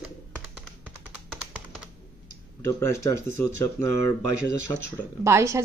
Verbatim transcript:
ওটা প্রাইসটা আসতেছে হচ্ছে আপনার বাইশ হাজার সাতশো টাকা। বাইশ